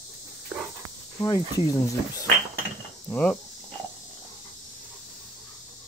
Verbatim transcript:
Why are you teasing Zeus? Well.